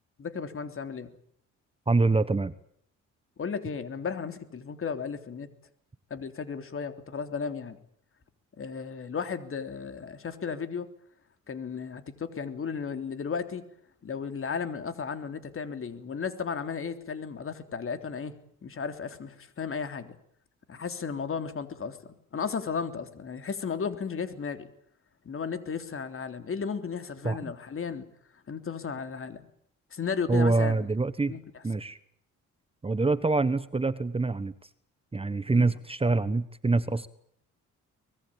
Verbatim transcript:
ازيك يا باشمهندس عامل ايه؟ الحمد لله تمام. بقول لك ايه، انا امبارح وانا ماسك التليفون كده وبقلب في النت قبل الفجر بشويه، كنت خلاص بنام يعني. آه الواحد آه شاف كده فيديو كان على التيك توك، يعني بيقول ان إن دلوقتي لو العالم انقطع عنه النت هتعمل ايه، والناس طبعا عماله ايه تتكلم اضافت تعليقات، وانا ايه مش عارف أف مش مش فاهم اي حاجه. حاسس ان الموضوع مش منطقي اصلا، انا اصلا صدمت اصلا، يعني حس الموضوع ما كانش جاي في دماغي ان هو النت يفصل عن العالم. ايه اللي ممكن يحصل فعلا صح. لو حاليا النت فصل عن العالم؟ سيناريو كده هو مثلا ممكن دلوقتي يحصل. ماشي. هو دلوقتي طبعا الناس كلها بتعتمد على النت. يعني في ناس بتشتغل على النت، في ناس اصلا